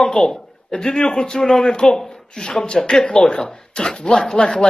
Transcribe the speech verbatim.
Uncle, الدنيا كنت سوينا نكون شو شخمتها قيت لويخا تحت لاك لاك لاك